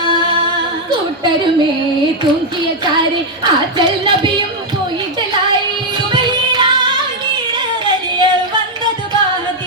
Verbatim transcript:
കൂട്ടരുമേ തൂങ്ങിയ ചാരി ആറ്റൽ നബിയും പോയിടലായി.